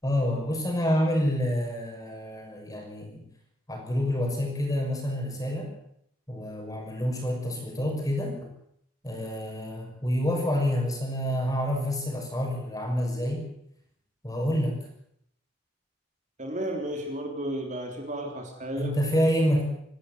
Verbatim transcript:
اه بص انا هعمل آه، يعني على الجروب الواتساب كده مثلا رسالة و- واعمل لهم شوية تصويتات كده، آه ويوافقوا عليها. بس انا هعرف بس الاسعار عاملة ازاي وهقول لك. تمام ماشي، برضو يبقى اشوف ارخص حاجة. انت فيها ايه؟